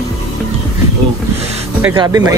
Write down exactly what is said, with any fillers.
Oh. Ay, grabe, may